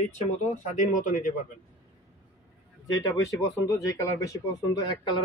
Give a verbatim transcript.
ইচ্ছে মতো স্বাধীন মতো নিতে পারবেন। যেটা বেশি পছন্দ, যে কালার বেশি পছন্দ, এক কালার